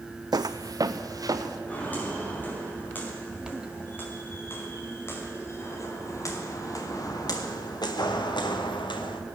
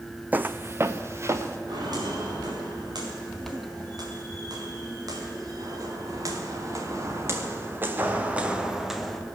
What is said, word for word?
(no speech)